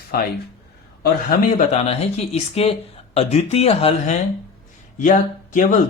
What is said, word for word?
five, और हमें बताना है कि इसके अद्वितीय हल हैं या केवल